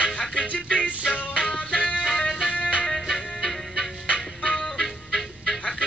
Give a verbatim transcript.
How could you be so